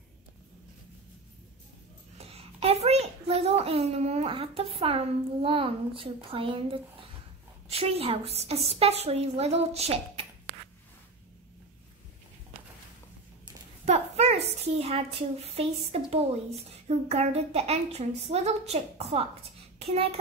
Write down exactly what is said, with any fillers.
Every little animal at the farm longed to play in the treehouse, especially Little Chick. But first he had to face the bullies who guarded the entrance. Little Chick clucked, "Can I come